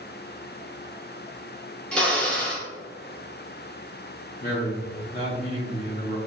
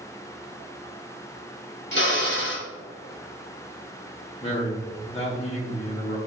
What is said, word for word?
Mary, not eating the interruption.